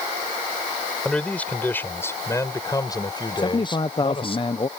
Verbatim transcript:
Under these conditions, man becomes in a few days seventy-five thousand men.